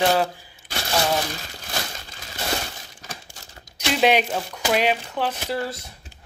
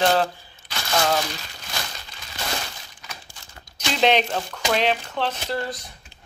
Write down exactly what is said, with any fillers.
the um, two bags of crab clusters.